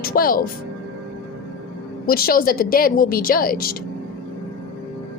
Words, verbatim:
twelve, which shows that the dead will be judged.